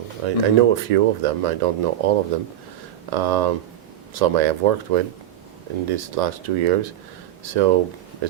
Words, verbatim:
I, mm-hmm. I know a few of them. I don't know all of them. Um, some I have worked with in these last two years. So it's